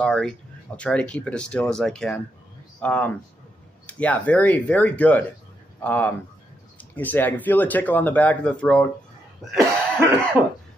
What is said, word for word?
sorry. I'll try to keep it as still as I can. Um, yeah, very, very good. Um, you say I can feel the tickle on the back of the throat.